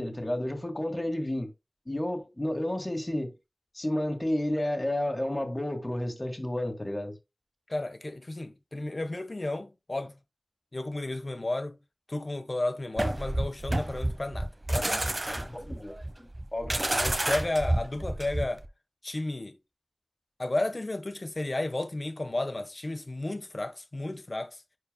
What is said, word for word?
tá ligado? Eu já fui contra ele vir. E eu, não- eu não sei se, se manter ele é, é, é uma boa pro restante do ano, tá ligado? Cara, é que, tipo assim, prime- minha primeira opinião, óbvio, eu como gremista comemoro, tu como colorado comemora, mas o gauchão não é parâmetro pra nada. Pra nada, pra nada. Óbvio. Óbvio. A gente pega, a dupla pega time. Agora tem o Juventude que é Série A e volta e meia incomoda, mas times muito fracos, muito fracos.